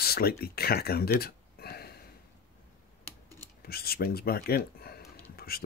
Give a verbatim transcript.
slightly cack-handed. Push the springs back in.